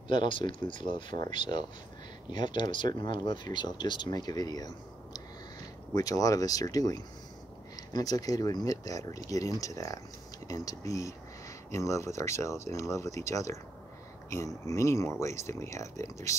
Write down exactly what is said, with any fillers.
That also includes love for ourselves. You have to have a certain amount of love for yourself just to make a video, which a lot of us are doing. And it's okay to admit that, or to get into that, and to be in love with ourselves and in love with each other in many more ways than we have been. There's